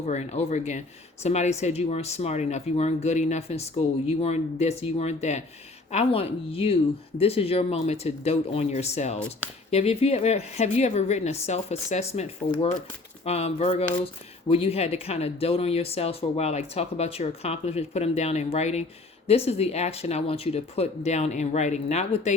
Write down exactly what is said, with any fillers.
over and over again. Somebody said you weren't smart enough. You weren't good enough in school. You weren't this, you weren't that. I want you, this is your moment to dote on yourselves. Have you, have you ever, have you ever written a self-assessment for work, um, Virgos, where you had to kind of dote on yourselves for a while, like talk about your accomplishments, put them down in writing? This is the action I want you to put down in writing, not what they